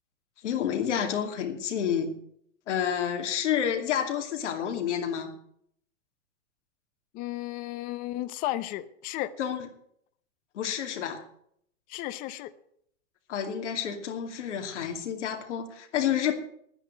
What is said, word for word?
离我们亚洲很近，呃，是亚洲四小龙里面的吗？嗯，算是是中，不是是吧？是是是，哦，应该是中日韩新加坡，那就是日，